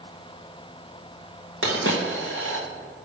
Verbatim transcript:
(no speech)